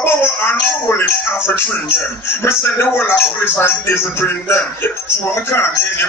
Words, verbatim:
power and rule it, have to train them. Me say the whole of police and discipline them. So I can't